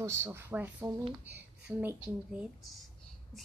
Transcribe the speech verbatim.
software for me for making vids.